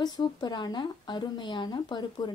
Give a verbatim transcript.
சூப்பரான அருமையான பருப்பு